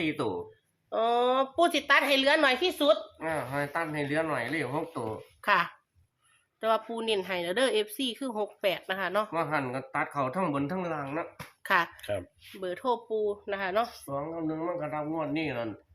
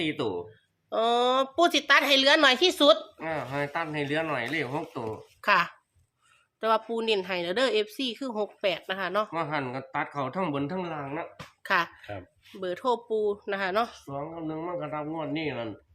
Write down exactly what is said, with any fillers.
สี่ตัวโอ้ปูสิตัดให้เหลือหน่อยที่สุดอ่าให้ตัดให้เหลือหน่อยเรียกหกตัวค่ะแต่ว่าปูเน้นให้เด้อ เอฟ ซี คือหกแปดนะคะเนาะว่าหั่นก็ตัดเขาทั้งบนทั้งล่างนะค่ะครับเบอร์โทรปูนะคะเนาะสองกับหนึ่งมันก็รับงวดนี่นั่น